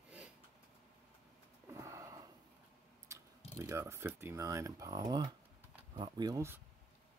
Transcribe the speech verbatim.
We got a fifty-nine Impala Hot Wheels.